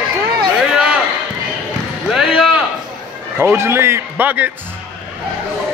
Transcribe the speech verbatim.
Layup. Layup. Hold your lead. Buckets.